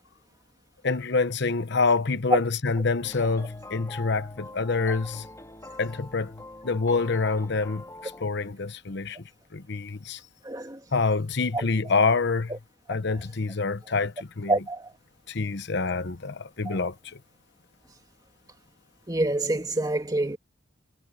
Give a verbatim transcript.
influencing how people understand themselves, interact with others, interpret the world around them. Exploring this relationship reveals how deeply our identities are tied to communities and uh, we belong to. Yes, exactly.